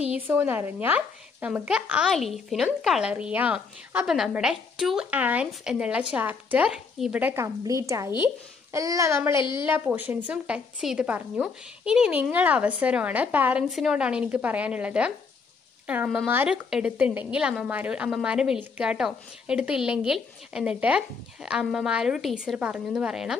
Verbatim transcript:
Seesaw എന്ന് അറിഞ്ഞാൽ നമുക്ക് ആ ലീഫിനും കളർ ചെയ്യാം. അപ്പം നമ്മുടെ ടു ആൻഡ്സ് എന്നുള്ള ചാപ്റ്റർ ഇവിടെ കംപ്ലീറ്റ് ആയി. എല്ലാം നമ്മൾ എല്ലാ പോർഷൻസും ടച്ച് ചെയ്ത് പറഞ്ഞു. ഇനി നിങ്ങളുടെ അവസരമാണ്, പാരൻസിനോടാണ് എനിക്ക് പറയാനുള്ളത്. അമ്മമാർ എടുത്തിട്ടുണ്ടെങ്കിൽ അമ്മമാരോ അമ്മമാരെ വിളിക്കുക കേട്ടോ. എടുത്തില്ലെങ്കിൽ എന്നിട്ട് അമ്മമാരോട് ടീച്ചർ പറഞ്ഞു എന്ന് പറയണം.